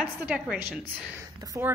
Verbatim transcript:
That's the decorations. The four